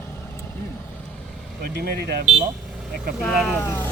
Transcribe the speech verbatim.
ওই ডিমেরই ডাবলো একটা প্লেয়ার মতো